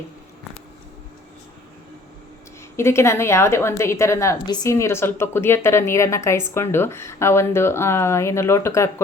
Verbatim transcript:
ಇದಕ್ಕೆ ನಾನು ಯಾವುದೇ ಒಂದು ಈ ಥರ ಬಿಸಿ ನೀರು ಸ್ವಲ್ಪ ಕುದಿಯೋ ಥರ ನೀರನ್ನು ಕಾಯಿಸ್ಕೊಂಡು ಒಂದು ಏನು ಲೋಟಕ್ಕೆ ಹಾಕ್ಕೊಂಡು